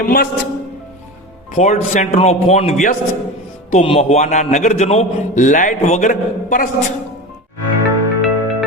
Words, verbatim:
મસ્ત fault સેન્ટરનો phone વ્યસ્ત, તો મહુવાના નગરજનો લાઇટ વગર પરસ્ત.